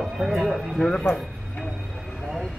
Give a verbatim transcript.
Pak.